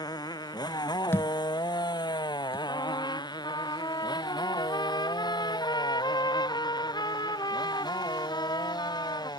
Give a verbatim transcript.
(no speech)